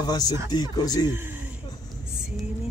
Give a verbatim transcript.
Fa sentire così. Sì,